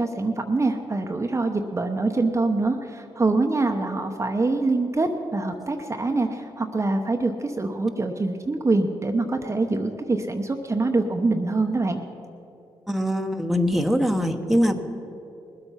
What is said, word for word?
sản phẩm nè và rủi ro dịch bệnh ở trên tôm nữa. Thường á nha là họ phải liên kết và hợp tác xã nè, hoặc là phải được cái sự hỗ trợ từ chính quyền để mà có thể giữ cái việc sản xuất cho nó được ổn định hơn đó bạn. Ờ, mình hiểu rồi, nhưng mà